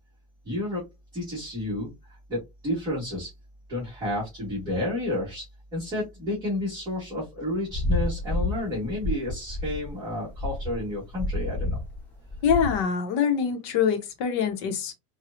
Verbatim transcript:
Europe teaches you that differences don't have to be barriers. Instead, they can be source of richness and learning. Maybe a same uh, culture in your country. I don't know. Yeah, learning through experience is